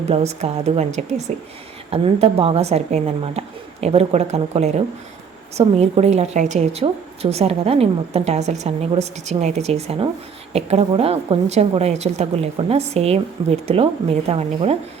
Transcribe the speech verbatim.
Blouse కాదు అని చెప్పేసి అంత బాగా సరిపోయిందనమాట. ఎవరు కూడా కనుక్కోలేరు. సో మీరు కూడా ఇలా ట్రై చేయొచ్చు. చూసారు కదా, నేను మొత్తం టాసల్స్ అన్నీ కూడా స్టిచ్చింగ్ అయితే చేశాను. ఎక్కడ కూడా కొంచెం కూడా హెచ్చులు తగ్గులు లేకుండా సేమ్ విడ్త్లో మిగతావన్నీ కూడా